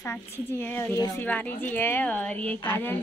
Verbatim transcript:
साक्षी जी है और ये शिवानी जी है और ये काजल